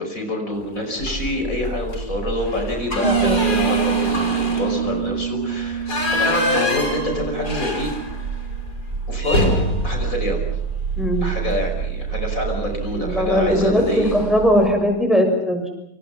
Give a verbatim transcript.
ففي برضه نفس الشيء أي حاجة مستوردة وبعدين يبقى المظهر نفسه. طبعا إن أنت تعمل حاجة زي دي أوفلاين حاجة غالية أوي، مم. حاجة يعني حاجة فعلا مجنونة، حاجة طبعا عايزة الإزالات بديل. والكهرباء والحاجات دي بقت